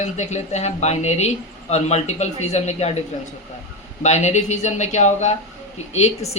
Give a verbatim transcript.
देख लेते हैं बाइनरी और मल्टीपल फिजन में क्या डिफरेंस होता है। बाइनरी फिजन में क्या होगा कि एक